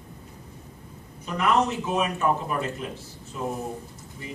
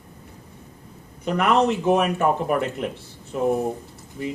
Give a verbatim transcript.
So now we go and talk about eclipse. So